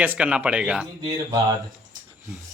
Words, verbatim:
case करना पड़ेगा देर बाद